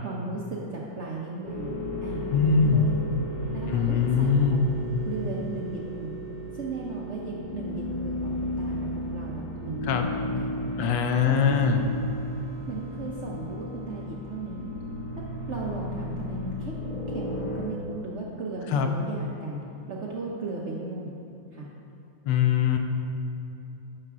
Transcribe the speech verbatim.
ความรู้สึกจากปลายนิ้วมือและมือใส่เกลือหนึ่งหยิบมือซึ่งแน่นอนว่าหยิบหนึ่งหยิบมือของตาของเราอ่ะมันครับอ่ามันเคยสอนรู้ว่าคุณตาหยิบเท่านี้เราลองทำทำไมมันเค็มเค็มก็ไม่รู้หรือว่าเกลือมันอย่างกันเราก็โทษเกลือไปด้วยค่ะอืม